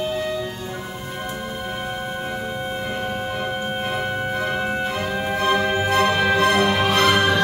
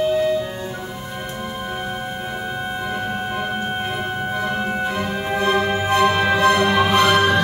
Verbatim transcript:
(no speech)